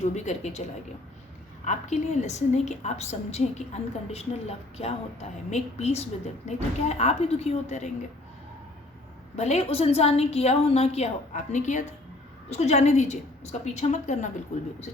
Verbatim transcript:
जो भी करके चला गया। आपके लिए लेसन है कि आप समझें कि अनकंडीशनल लव क्या होता है, मेक पीस विद इट। नहीं तो क्या है, आप ही दुखी होते रहेंगे। भले उस इंसान ने किया हो ना किया हो, आपने किया था, उसको जाने दीजिए, उसका पीछा मत करना बिल्कुल भी, उसे